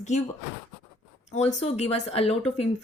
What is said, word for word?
give also give us a lot of information